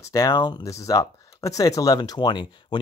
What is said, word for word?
It's down, this is up. Let's say it's eleven twenty. When